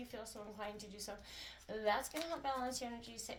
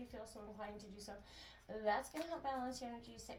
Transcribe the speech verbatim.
you feel so inclined to do so. That's going to help balance your energy.